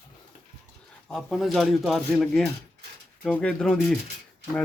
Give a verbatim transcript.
ਆਪਾਂ ਨਾ ਜਾਲੀ ਉਤਾਰਦੇ ਲੱਗੇ ਆ, ਕਿਉਂਕਿ ਇਧਰੋਂ ਦੀ